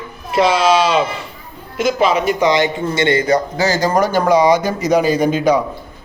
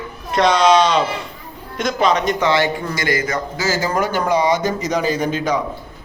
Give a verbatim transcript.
Calf. ഇത് പറഞ്ഞ് താഴേക്ക് ഇങ്ങനെ എഴുതുക. ഇത് എഴുതുമ്പോഴും നമ്മൾ ആദ്യം ഇതാണ് എഴുതേണ്ടിട്ടാ.